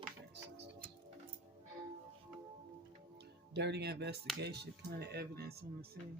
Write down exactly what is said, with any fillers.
Dirty investigation, plenty of evidence on the scene.